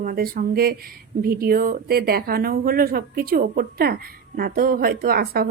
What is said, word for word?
তোমাদের সঙ্গে ভিডিওতে দেখানো হলো সব কিছু ওপরটা, না তো হয়তো আসা